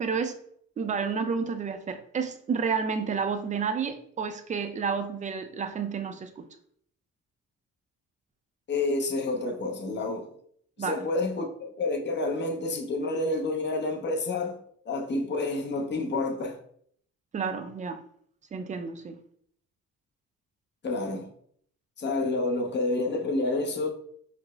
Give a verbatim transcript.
Pero es, vale, una pregunta te voy a hacer. ¿Es realmente la voz de nadie o es que la voz de la gente no se escucha? Esa es otra cosa. La, se Vale, puede escuchar, pero es que realmente si tú no eres el dueño de la empresa, a ti pues no te importa. claro, ya. Sí, entiendo, sí. Claro. O sea, lo, lo que deberían de pelear eso